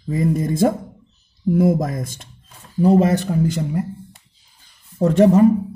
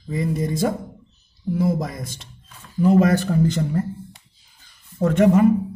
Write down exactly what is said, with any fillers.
When there is a no biased no biased condition में। और जब हम